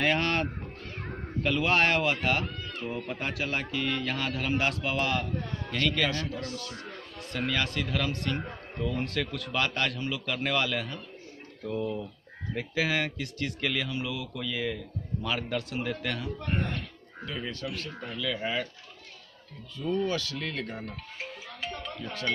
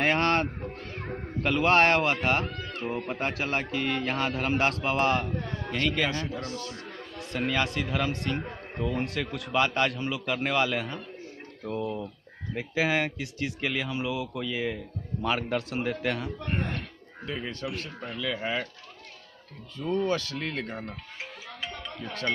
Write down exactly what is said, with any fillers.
यहाँ कलवा आया हुआ था तो पता चला कि यहाँ धर्मदास बाबा यहीं के हैं, सन्यासी धर्म सिंह। तो उनसे कुछ बात आज हम लोग करने वाले हैं। तो देखते हैं किस चीज़ के लिए हम लोगों को ये मार्गदर्शन देते हैं। देखिए, सबसे पहले है जो अश्लील गाना ये चल